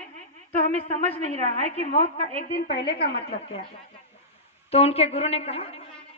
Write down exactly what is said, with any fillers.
तो हमें समझ नहीं रहा है कि मौत का एक दिन पहले का मतलब क्या है। तो उनके गुरु ने कहा